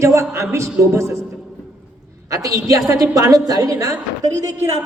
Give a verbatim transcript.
जेव्हा आमिष लोभस असतं. आता इतिहासाचे पानं चालले ना तरी देखील